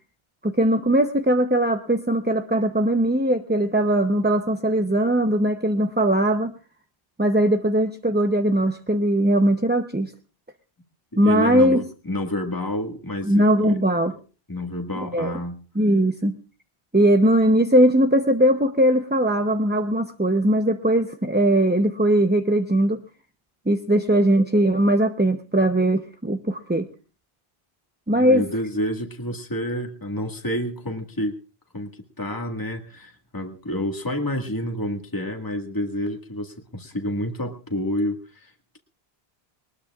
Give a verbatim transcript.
Porque no começo ficava aquela pensando que era por causa da pandemia, que ele estava não estava socializando, né, que ele não falava, mas aí depois a gente pegou o diagnóstico que ele realmente era autista. Ele é não Mas não verbal, mas e não e verbal. não verbal? Ah. É, isso. E no início a gente não percebeu porque ele falava algumas coisas, mas depois, eh, ele foi regredindo, isso deixou a gente mais atento para ver o porquê. Ah, eu Mas desejo que você eu não sei como que como que tá, né, a eu só imagino como que é, mas desejo que você consiga muito apoio,